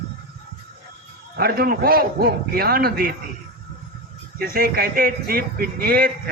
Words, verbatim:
अर्जुन को वो ज्ञान देते, जिसे कहते दिव्य नेत्र।